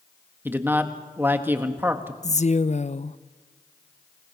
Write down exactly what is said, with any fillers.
He did not like even park. Zero.